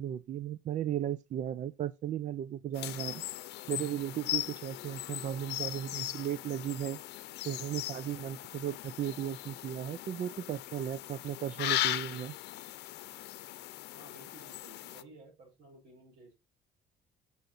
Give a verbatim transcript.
होती है। बहुत मैंने रियलाइज़ किया है भाई, पर्सनली मैं लोगों को जान रहा हूँ। मेरे रिलेटिव्स भी कुछ ऐसे ऐसे हैं, गवर्नमेंट जॉब उनकी लेट लगी है, उन्होंने शादी मंथ मतलब थर्टी एट ईयर्स में किया है, तो वो तो पर्सनल है, अपना अपना पर्सनल ओपिनियन है। हाँ वो तो वही है, पर्सनल ओपिनियन के